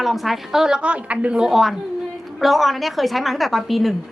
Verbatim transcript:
ลองใช้เออแล้วก็อีกอันนึงโรออนโรออนอันนี้เคยใช้มาตั้งแต่ตอนปีหนึ่ง